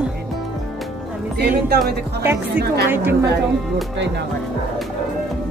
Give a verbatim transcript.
ट्याक्सीको वेटिङमा छौँ।